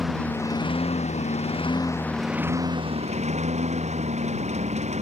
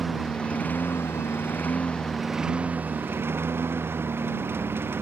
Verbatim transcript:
(no speech)